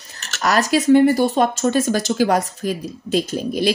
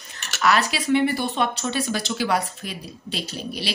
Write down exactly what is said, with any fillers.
आज के समय में दोस्तों आप छोटे से बच्चों के बाल सफ़ेद देख लेंगे,